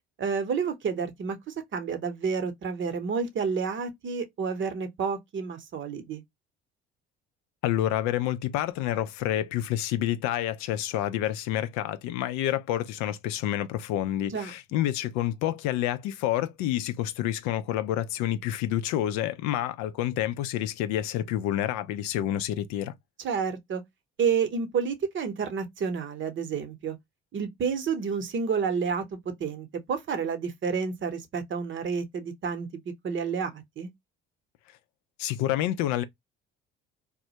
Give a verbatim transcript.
Ehm, volevo chiederti, ma cosa cambia davvero tra avere molti alleati o averne pochi ma solidi? Allora, avere molti partner offre più flessibilità e accesso a diversi mercati, ma i rapporti sono spesso meno profondi. Già, Invece, con pochi alleati forti si costruiscono collaborazioni più fiduciose, ma al contempo si rischia di essere più vulnerabili se uno si ritira. certo. E in politica internazionale, ad esempio, il peso di un singolo alleato potente può fare la differenza rispetto a una rete di tanti piccoli alleati? Sicuramente un